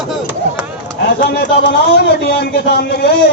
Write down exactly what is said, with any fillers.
ऐसा नेता बनाओ जो डीएम के सामने गए